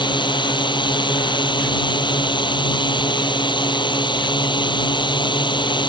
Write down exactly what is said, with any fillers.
(no speech)